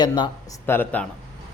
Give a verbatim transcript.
എന്ന സ്ഥലത്താണ്.